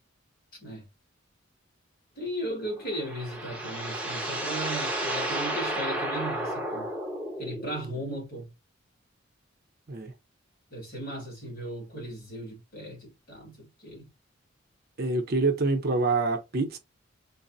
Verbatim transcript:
É. Tem eu, eu queria visitar também, assim, só pra. Tem muita história também massa, pô. Queria ir pra Roma, pô. É. Deve ser massa, assim, ver o Coliseu de perto e tal, não sei o quê. É, eu queria também provar a pizza.